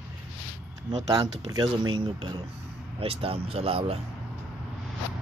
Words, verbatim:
No tanto porque es domingo, pero ahí estamos al habla.